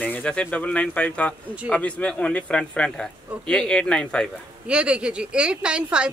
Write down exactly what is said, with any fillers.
देंगे। जैसे double nine five था, अब इसमें ओनली फ्रंट फ्रंट है, ये एट नाइन फाइव है। ये देखिए जी एट नाइन फाइव